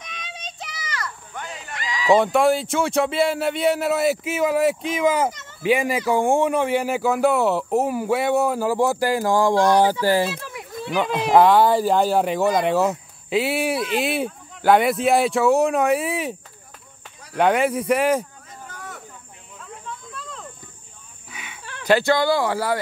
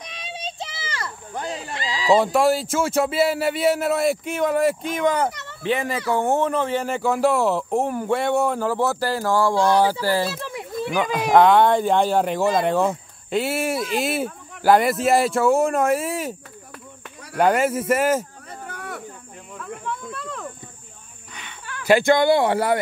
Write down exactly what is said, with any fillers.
Con todo y Chucho, viene, viene, los esquiva, los esquiva. Viene con uno, viene con dos. Un huevo, no lo boten, no boten. No, ay, ay, la regó, la regó. Y, y, la vez si ya ha hecho uno y... La vez si se... Se ha hecho dos, la vez.